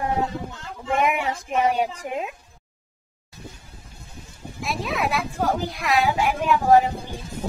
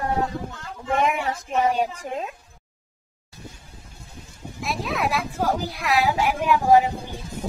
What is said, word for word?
Um, we're in Australia too. And yeah, that's what we have, and we have a lot of weeds.